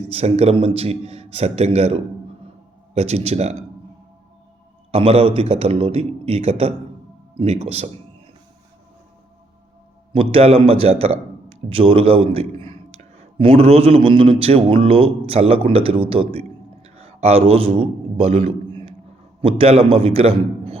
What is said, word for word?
శంకరమంచి సత్యం గారు రచించిన అమరావతి కథల్లోని ఈ కథ మీకోసం. ముత్యాలమ్మ జాతర జోరుగా ఉంది. మూడు రోజుల ముందు నుంచే ఊళ్ళో చల్లకుండ తిరుగుతోంది. ఆ రోజు బలులు. ముత్యాలమ్మ విగ్రహం